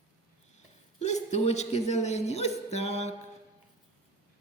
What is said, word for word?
Листочки зелені, ось так.